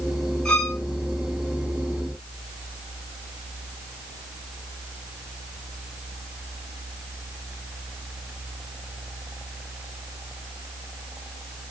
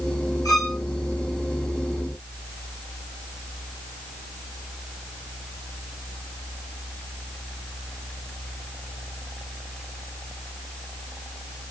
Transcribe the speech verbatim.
(no speech)